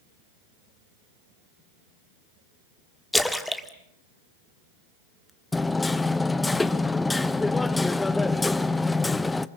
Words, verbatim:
(no speech)